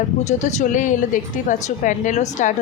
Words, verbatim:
পুজো তো চলেই এলো, দেখতেই পাচ্ছ প্যান্ডেলও স্টার্ট